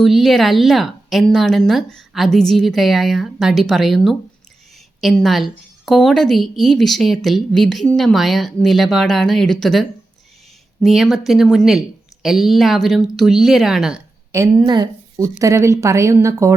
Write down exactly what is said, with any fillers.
തുല്യരല്ല എന്നാണെന്ന് അതിജീവിതയായ നടി പറയുന്നു. എന്നാൽ കോടതി ഈ വിഷയത്തിൽ വിഭിന്നമായ നിലപാടാണ് എടുത്തത്. നിയമത്തിനു മുന്നിൽ എല്ലാവരും തുല്യരാണ് എന്ന് ഉത്തരവിൽ പറയുന്ന കോടതി